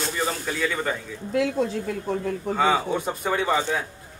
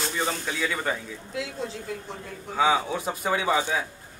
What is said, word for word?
उपयोग हम क्लियरली बताएंगे। बिल्कुल जी, बिल्कुल बिल्कुल। हाँ, और सबसे बड़ी बात है